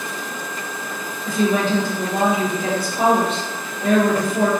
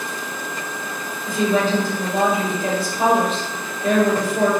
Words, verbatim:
If he went into the laundry to get his polish, there were the four